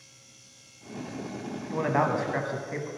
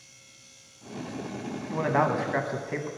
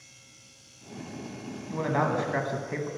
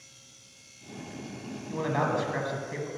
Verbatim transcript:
You want to dabble scraps of paper.